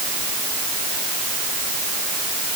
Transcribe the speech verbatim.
(no speech)